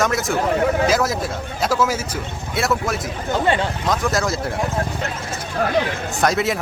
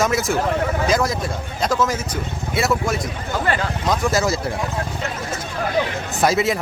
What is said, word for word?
দাম রেখেছো তেরো হাজার টাকা, এত কমে দিচ্ছ, এরকম কোয়ালিটি মাত্র তেরো হাজার টাকা। সাইবেরিয়ান